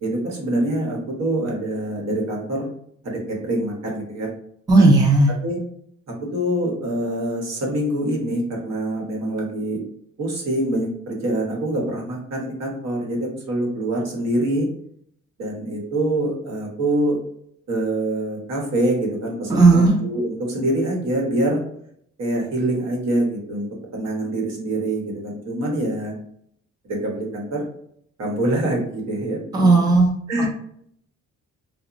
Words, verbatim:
Itu kan sebenarnya aku tuh ada dari kantor, ada catering makan gitu kan. Oh Nah, iya. tapi aku tuh, eee, seminggu ini karena memang lagi pusing, banyak pekerjaan, aku nggak pernah makan di kantor. Jadi aku selalu keluar sendiri dan itu, eee, aku ke kafe gitu kan, pesen Heeh. kopi untuk sendiri aja, biar kayak healing aja gitu, untuk ketenangan diri sendiri gitu kan. Cuman ya ketika balik kantor, kambuh lagi deh ya. Oh, ok